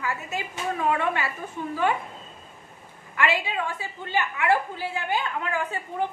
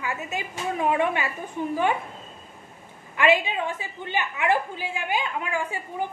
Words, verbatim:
হাতেতেই পুরো নরম, এত সুন্দর। আর এটা রসে ফুললে আরো ফুলে যাবে। আমার রসে পুরো